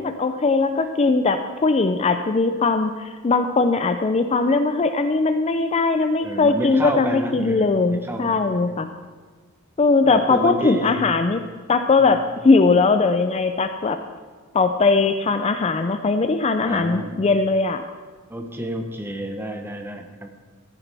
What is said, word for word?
มันโอเคแล้วก็กินแต่ผู้หญิงอาจจะมีความบางคนเนี่ยอาจจะมีความเรื่องว่าเฮ้ยอันนี้มันไม่ได้นะไม่เคยกินก็จะไม่กินเลยใช่ค่ะเออแต่พอพูดถึงอาหารนี่ตั๊กก็แบบหิวแล้วเดี๋ยวยังไงตั๊กแบบขอไปทานอาหารนะคะยังไม่ได้ทานอาหารเย็นเลยอ่ะโอเคโอเคได้ได้ได้ครับ